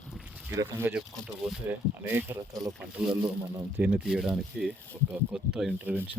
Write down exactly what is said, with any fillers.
ఈ రకంగా చెప్పుకుంటూ పోతే అనేక రకాల పంటలలో మనం తేనె తీయడానికి ఒక కొత్త ఇంటర్వెన్షన్